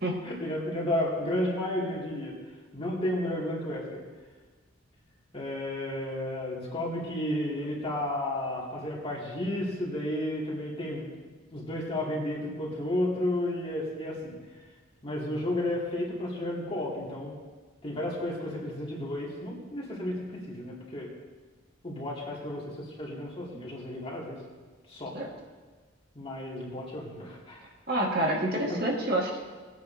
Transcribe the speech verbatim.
E a opinião da grande maioria, eu diria. Não tem um melhor vilão que o Wesker. É, descobre que ele está fazendo parte disso, daí também tem, os dois têm uma vendetta um contra o outro e é, e é assim. Mas o jogo é feito para se jogar no co-op, então tem várias coisas que você precisa de dois, não necessariamente você precisa, né? Porque o bot faz para você se você estiver jogando sozinho. Eu já joguei várias vezes só, mas o bot é horrível. Ah, cara, que interessante, eu acho que